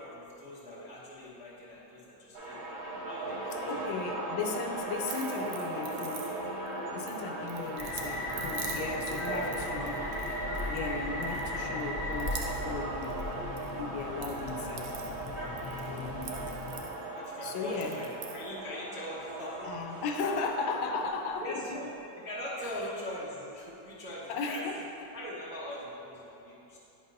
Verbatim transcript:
Okay, they sent they sent an email. They sent an email that's like, oh, yeah, so you have to, yeah, you have to show your code before you you be allowed inside. So yeah, For you, can you tell? Yes, you cannot tell which one is which one. I don't remember all the codes you used.